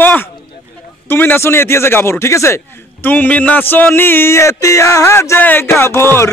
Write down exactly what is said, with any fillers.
তুমি নাচনি এতিয়া যে গাভৰু ঠিক আছে তুমি নাচনি এতিয়া যে গাভৰু